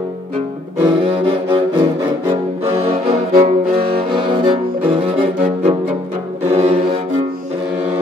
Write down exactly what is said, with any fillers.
(no speech)